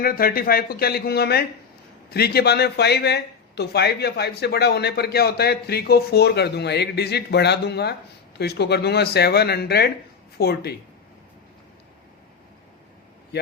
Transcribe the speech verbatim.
Thirty five को क्या लिखूंगा मैं, थ्री के बाद में फाइव है तो फाइव या फाइव से बड़ा होने पर क्या होता है, थ्री को फोर कर दूंगा, एक डिजिट बढ़ा दूंगा तो इसको कर दूंगा सेवन हंड्रेड फोर्टी।